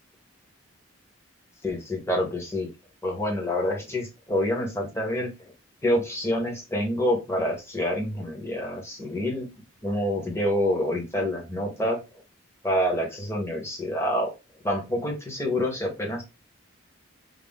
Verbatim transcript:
Sí, sí, claro que sí. Pues bueno, la verdad es que todavía me falta ver qué opciones tengo para estudiar ingeniería civil, cómo llevo ahorita las notas para el acceso a la universidad. Tampoco estoy seguro si apenas